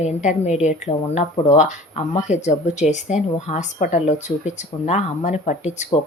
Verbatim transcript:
ఇంటర్మీడియట్లో ఉన్నప్పుడు అమ్మకి జబ్బు చేస్తే నువ్వు హాస్పిటల్లో చూపించకుండా అమ్మని పట్టించుకో